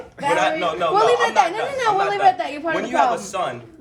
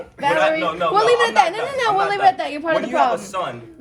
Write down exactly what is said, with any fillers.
When I, no, no, we'll no, I'm not done. No, no, no, I'm we'll not done. When you have a son,